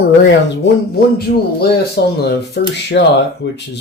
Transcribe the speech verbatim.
rounds, one one joule less on the first shot, which is